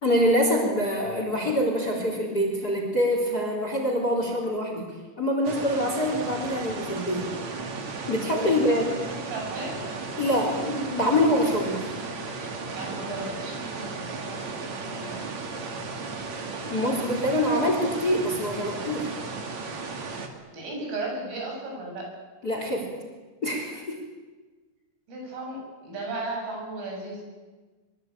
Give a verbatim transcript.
أنا للأسف ب الوحيدة اللي باشرب شاي في البيت، فالت فالوحيدة اللي باقعد أشربه لوحدي، أمّا بالنسبة للعصاير باعملها للي بيحبوها. بتحب ال لأ، باعملها وأشربها. الموز باللبن عملته كتير بس ما جربتوش. يعني أنتِ جربتِ تدوقيه أصلًا والّا لأ؟ لأ خِفت. ليه طعمه ده بقى طعمه لذيذ.